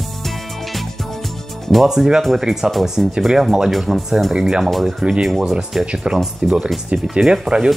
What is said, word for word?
двадцать девятого и тридцатого сентября в молодежном центре для молодых людей в возрасте от четырнадцати до тридцати пяти лет пройдет